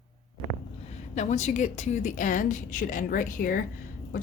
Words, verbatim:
Now once you get to the end, it should end right here. What